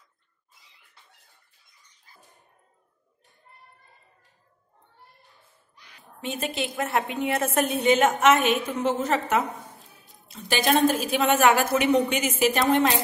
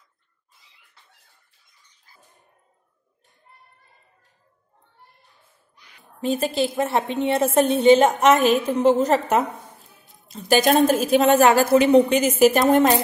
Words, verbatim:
मी इथे केकवर happy new year असं लिहिलेलं आहे, तुम्ही बघू शकता. त्याच्यानंतर इथे मला जागा थोडी मोकळी दिसते, त्यामुळे